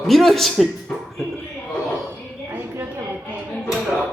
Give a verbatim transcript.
밀어야지. 아니 그렇게 못해.